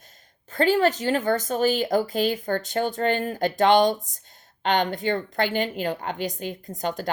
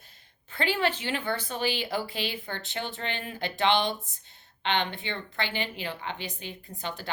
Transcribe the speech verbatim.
pretty much universally okay for children, adults. Um, if you're pregnant, you know, obviously consult a